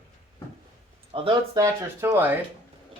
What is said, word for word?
Although it's Thatcher's toy,